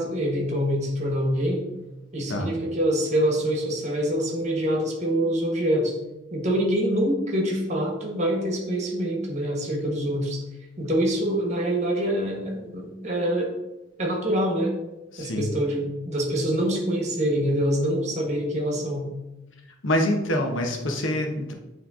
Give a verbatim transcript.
eventualmente se tornar alguém, isso Tá. significa que as relações sociais elas são mediadas pelos objetos. Então ninguém nunca, de fato, vai ter esse conhecimento, né, acerca dos outros. Então isso, na realidade, é, é, é natural, né? Essa Sim. questão de, das pessoas não se conhecerem, né, delas não saberem quem elas são. Mas então, mas você